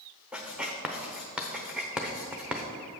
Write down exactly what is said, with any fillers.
(no speech)